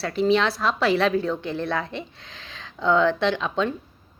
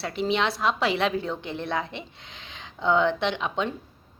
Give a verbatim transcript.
साठी मी आज हा पहिला व्हिडिओ केलेला आहे. तर आपण